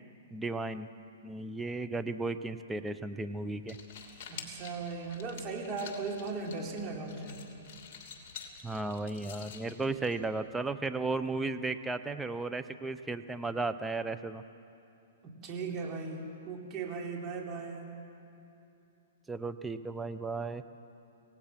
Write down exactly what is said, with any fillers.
Divine, ये गली boy की इंस्पिरेशन थी मूवी के। अच्छा भाई, मतलब सही था, कोई बहुत इंटरेस्टिंग लगा मुझे। हाँ वही यार, मेरे को भी सही लगा। चलो फिर और मूवीज देख के आते हैं, फिर और ऐसे क्विज खेलते हैं, मजा आता है यार ऐसे तो। ठीक है भाई, ओके भाई, बाय बाय। चलो ठीक है भाई, बाय।